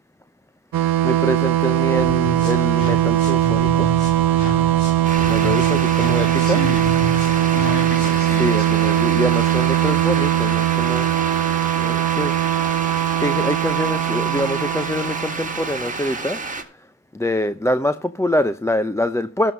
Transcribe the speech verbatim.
Muy presente en mí el, el metal sinfónico. Me lo gusta así como épica. Sí, así me gusta. Y además son letras bonitas, ¿no? Como, sí. Sí, hay canciones, digamos, hay canciones muy contemporáneas ahorita. De las más populares, la, las del pueblo.